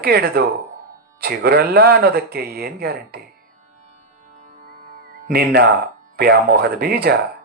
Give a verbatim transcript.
ಕೇಳಿದು ಚಿಗುರಲ್ಲ ಅನ್ನೋದಕ್ಕೆ ಏನು ಗ್ಯಾರಂಟಿ? ನಿನ್ನ ವ್ಯಾಮೋಹದ ಬೀಜ